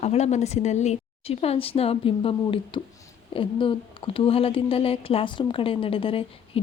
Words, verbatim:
ಅವಳ ಮನಸ್ಸಿನಲ್ಲಿ ಶಿವಾಂಶ್ನ ಬಿಂಬ ಮೂಡಿತ್ತು. ಎಂದು ಕುತೂಹಲದಿಂದಲೇ ಕ್ಲಾಸ್ ರೂಮ್ ಕಡೆ ನಡೆದರೆ